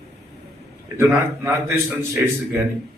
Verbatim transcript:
ఇటు north north eastern states కానీ